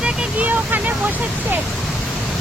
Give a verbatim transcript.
থেকে গিয়ে ওখানে বসেছে।